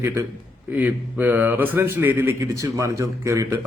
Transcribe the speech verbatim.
ഈ റെസിഡൻഷ്യൽ ഏരിയയിലേക്ക് ഇടിച്ച് വിമാനം കയറിയിട്ട്